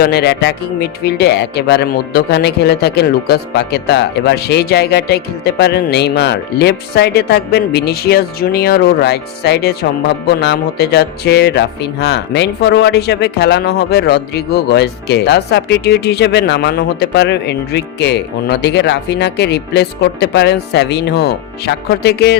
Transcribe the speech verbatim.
জনের অ্যাটাকিং মিডফিল্ডে একেবারে মধ্যখানে খেলে থাকেন লুকাস পাকেতা, এবার সেই জায়গাটাই খেলতে পারেন নেইমার। লেফট সাইডে থাকবেন ভিনিসিয়াস জুনিয়র ও রাইট সাইডে সম্ভাব্য নাম হতে যাচ্ছে রাফিনহা। মেইন ফরওয়ার্ড হিসেবে খেলানো হবে রদ্রিগো গয়েজকে, তার সাবস্টিটিউট হিসেবে নামানো হতে পারে এন্ড্রিককে। অন্যদিকে রাফিনহাকে রিপ্লেস করতে পারেন সাভিনহো। স্বাক্ষর থেকে